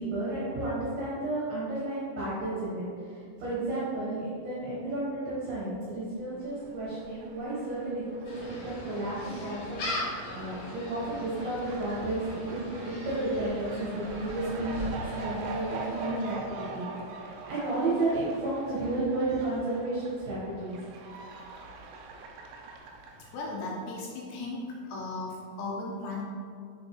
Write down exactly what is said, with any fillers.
deeper and to understand the underlying patterns in it. For example, in the environmental science, researchers questioning why certain ecosystems are collapsing after uh, they often discover patterns linked to interdependencies between the species, climate, and human activity. And knowledge that informs real world conservation strategies. Well, that makes me think of urban planning